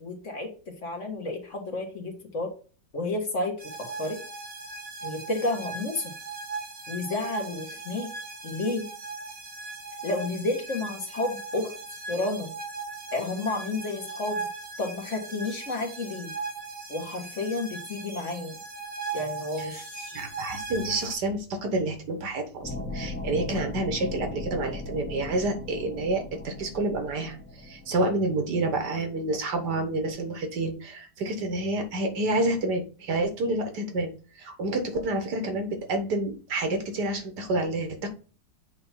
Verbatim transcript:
وتعبت فعلا ولقيت حد رايح يجيب فطار وهي في سايت واتاخرت، هي بترجع مقموصه وزعل وخناق. ليه؟ لو نزلت مع اصحاب اختي رنا هم عاملين زي اصحابي، طب ما خدتنيش معاكي ليه؟ وحرفيا بتيجي معايا. يعني هو مش لا، بحس ان دي الشخصيه مفتقده الاهتمام في حياتها اصلا. يعني هي كان عندها مشاكل قبل كده مع الاهتمام، هي عايزه ان هي التركيز كله يبقى معاها، سواء من المديره بقى، من اصحابها، من الناس المحيطين. فكره ان هي هي, هي عايزه اهتمام، هي عايزه طول الوقت اهتمام. وممكن تكون على فكره كمان بتقدم حاجات كتير عشان تاخد على تاخد